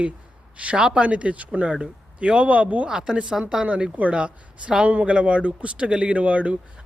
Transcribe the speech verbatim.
శాపాన్ని తెచ్చుకున్నాడు. యోవాబు అతని సంతానానికి కూడా స్రావము గలవాడు, కుష్ఠ కలిగిన వాడు,